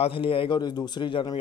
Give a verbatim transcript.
हाथ ले आएगा और इस दूसरी जानब